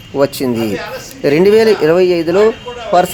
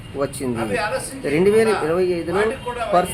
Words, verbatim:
వచ్చింది. రెండు వేల ఇరవై ఐదులో పర్సనల్